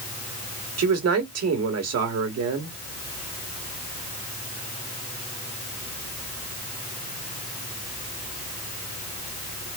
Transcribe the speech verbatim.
She was nineteen when I saw her again.